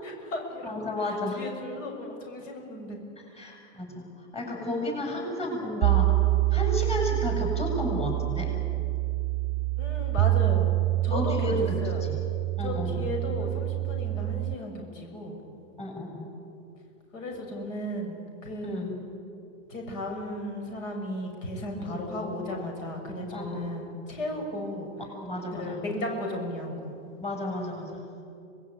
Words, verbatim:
맞아, 맞아. 뒤에 둘러보고 정신없는데. 맞아. 아, 그러니까 거기는 항상 뭔가 한 시간씩 다 겹쳤던 것 같은데? 음 맞아요. 너 저도 뒤에도 그랬었어요. 겹쳤지? 어, 저 어, 뒤에도 삼십 분인가 한 시간 겹치고. 어, 어. 그래서 저는 그 응, 제 다음 사람이 계산 바로 하고 오자마자 그냥 어, 어. 저는 채우고 어, 맞아, 그 맞아. 냉장고 정리하고. 맞아, 맞아, 맞아.